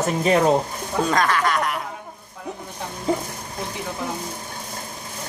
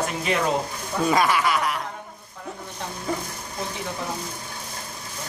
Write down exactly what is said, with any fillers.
Singgero. Parang isang punti na parang